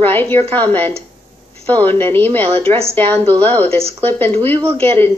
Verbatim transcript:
Write your comment, phone and email address down below this clip and we will get in